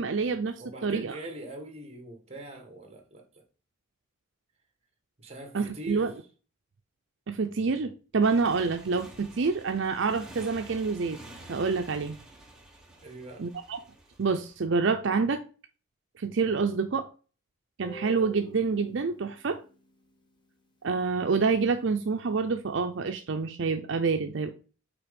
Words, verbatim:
مقلية بنفس وبعدين الطريقة. غالي قوي وبتاع، ولا لا لا. مش عارف، أصل الوقت فطير. فطير. طب انا هقول لك، لو فطير انا اعرف كذا مكان لذيذ هقول لك عليه. ايه بقى؟ بص، جربت عندك فطير الاصدقاء، كان حلو جدا جدا، تحفة. آه وده هيجيلك من سموحة برضو، فاه فقشطة، مش هيبقى بارد، هيبقى